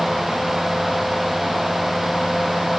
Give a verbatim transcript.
(no speech)